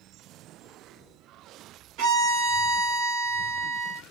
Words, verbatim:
(no speech)